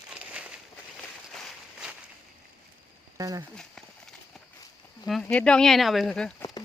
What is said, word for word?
นั่นน่ะเฮ็ดดอกใหญ่นะเอาไปเถอะ